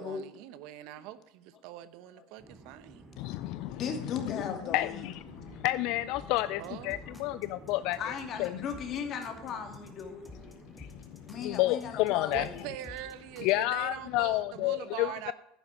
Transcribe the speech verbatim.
doing it anyway, and I hope people start doing the fucking same. This Duke house though. Hey, hey man, don't start that stupid shit. We don't get no fuck back. I ain't got no Duke. You ain't got no problem with me, dude. We ain't got, we ain't got no come on now. Yeah, I know. The boulevard.